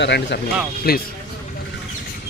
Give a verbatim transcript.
రండి sir please.